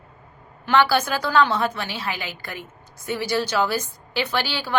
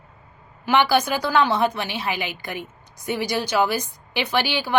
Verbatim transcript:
માં કસરતોના મહત્વને હાઇલાઇટ કરી. સિવિજિલ ચોવીસ એ ફરી એકવાર